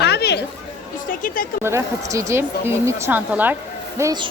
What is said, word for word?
Abi üstteki takımlara Hatice'ciğim düğünlük çantalar ve